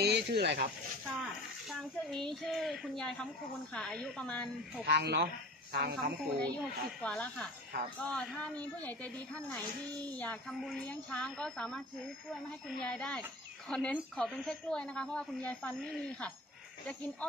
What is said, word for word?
นี่ชื่ออะไรครับค่ะทางเชือกนี้ชื่อคุณยายคำคูณค่ะอายุประมาณหกสิบทางเนาะทางคำคูณอายุหกสิบกว่าแล้วค่ะก็ถ้ามีผู้ใหญ่ใจดีท่านไหนที่อยากทำบุญเลี้ยงช้างก็สามารถซื้อกล้วยมาให้คุณยายได้ขอเน้นขอเป็นแค่กล้วยนะคะเพราะว่าคุณยายฟันไม่มีค่ะจะกิน